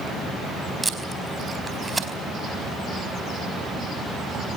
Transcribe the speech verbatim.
(no speech)